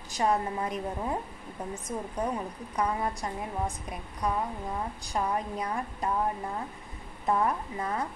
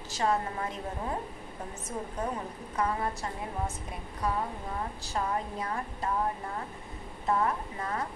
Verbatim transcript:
சா அந்த மாதிரி வரும். இப்போ மிஸ் ஒருக்க உங்களுக்கு காங்கா சாங்கன்னு வாசிக்கிறேன். கா ஞா சா ஞா டா நா தா நா